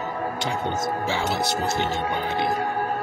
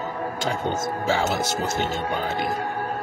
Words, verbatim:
type of balance within your body.